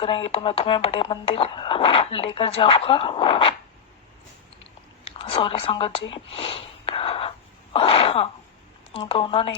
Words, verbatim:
करेंगे तो मैं तुम्हें बड़े मंदिर लेकर जाऊंगा। सॉरी संगत जी। हाँ, तो उन्होंने